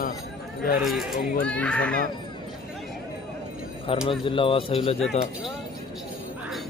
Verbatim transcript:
గారి ఒంగోలు బుల్స్ అన్న కర్నూలు జిల్లా వాసవిల జత